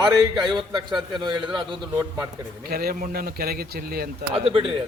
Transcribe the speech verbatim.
ಆರೈಗೆ ಐವತ್ತು ಲಕ್ಷ ಅಂತ ಏನೋ ಹೇಳಿದ್ರೆ ಅದೊಂದು ನೋಟ್ ಮಾಡ್ಕೊಂಡಿದ್ದೀನಿ. ಕೆರೆ ಮುಂಡನ್ನು ಕೆರೆಗೆ ಚೆಲ್ಲಿ ಅಂತ ಅದು ಬಿಡ್ರಿ.